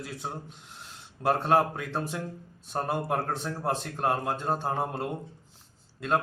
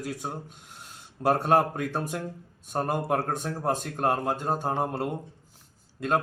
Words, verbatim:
register ਬਰਖਲਾਫ Pritam Singh son of ਪ੍ਰਗਟ ਸਿੰਘ ਵਾਸੀ ਕਲਾਰ ਮਾਜਰਾ ਥਾਣਾ ਮਲੋਹ ਜ਼ਿਲ੍ਹਾ